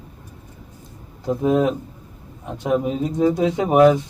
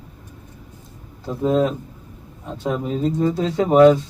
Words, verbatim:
তাতে আচ্ছা মিউজিক যেহেতু হয়েছে ভয়েস